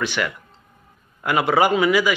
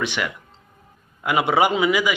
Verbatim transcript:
رسالة. أنا بالرغم من ده